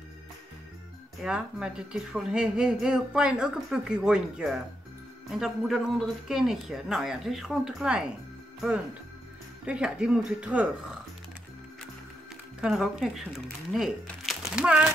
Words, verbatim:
Ja, maar het is voor een heel, heel, heel klein ook een pukkie rondje. En dat moet dan onder het kinnetje. Nou ja, het is gewoon te klein. Punt. Dus ja, die moet weer terug. Ik kan er ook niks aan doen. Nee. Maar